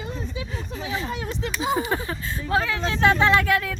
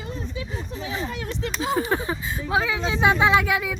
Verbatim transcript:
Yung step mo, sumayaw ka yung step mo. Mag-iisita talaga dito.